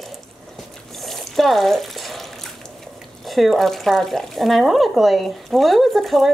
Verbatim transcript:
start to our project. And ironically, blue is a color